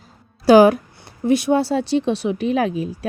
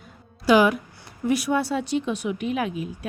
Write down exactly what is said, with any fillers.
तर विश्वासाची कसोटी लागेल.